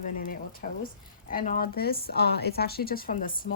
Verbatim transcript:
nail toes. And all this, uh, it's actually just from the small